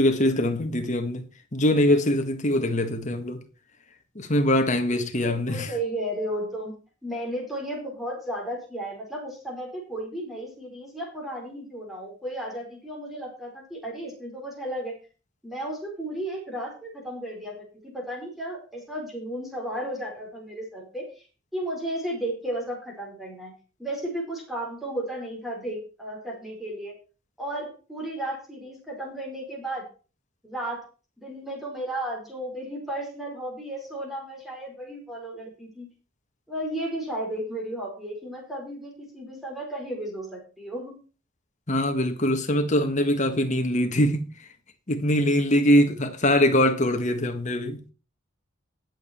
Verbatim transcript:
Web series खत्म कर दी थी हमने। जो नई वेब सीरीज आती थी वो देख लेते थे हम लोग। उसमें बड़ा टाइम वेस्ट किया हमने। सही कह रहे हो तुम। मैंने तो ये बहुत ज्यादा किया है, मतलब उस समय पे कोई भी नई सीरीज या पुरानी ही क्यों ना हो, कोई आ जाती थी और मुझे लगता था कि अरे इसमें तो कुछ अलग है, मैं उसमें पूरी एक रात में खत्म कर दिया करती थी। पता नहीं क्या ऐसा जुनून सवार हो जाता था मेरे सर पे कि मुझे इसे देख के बस अब खत्म करना है। वैसे भी कुछ काम तो होता नहीं था देख अ, करने के लिए। और पूरी रात सीरीज खत्म करने के बाद रात दिन में तो मेरा जो मेरी पर्सनल हॉबी है सोना, मैं शायद वही फॉलो करती थी। वह ये भी शायद एक मेरी हॉबी है कि मैं कभी भी किसी भी समय कहीं भी सो सकती हूँ। हाँ बिल्कुल, उस समय तो हमने भी काफी नींद ली थी। इतनी नींद ली कि सारे रिकॉर्ड तोड़ दिए थे हमने भी।